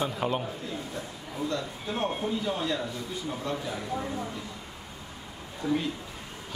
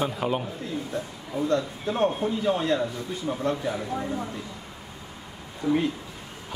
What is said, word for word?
How long?